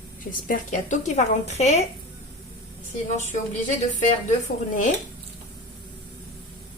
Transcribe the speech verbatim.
J'espère qu'il y a tout qui va rentrer. Sinon, je suis obligée de faire deux fournées.